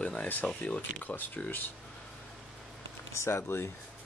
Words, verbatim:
Nice, healthy looking clusters. Sadly,